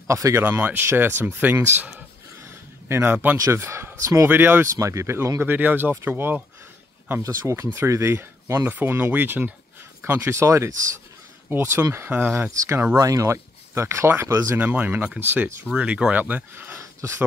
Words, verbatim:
I figured I might share some things in a bunch of small videos, maybe a bit longer videos after a while. I'm just walking through the wonderful Norwegian countryside. It's autumn, uh, it's going to rain like the clappers in a moment. I can see it's really grey up there. Just thought